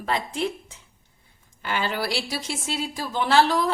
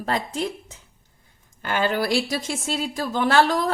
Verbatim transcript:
বাটিত আৰু এইটো খিচিৰিটো বনালো